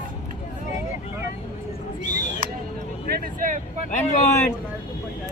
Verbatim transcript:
One point.